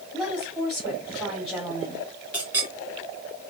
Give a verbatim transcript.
Let us horsewhip, fine gentlemen.